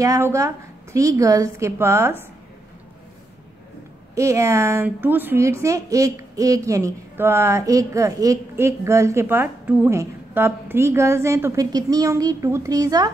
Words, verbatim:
क्या होगा, three girls के पास टू स्वीट्स हैं, एक एक यानी तो एक एक एक गर्ल के पास टू हैं, तो अब थ्री गर्ल्स हैं तो फिर कितनी होंगी, टू थ्री ज़ा